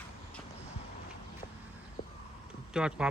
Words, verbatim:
ยอดความ